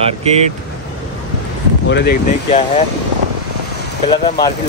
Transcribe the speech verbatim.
Market और देखते हैं क्या है। पहला था मार्केट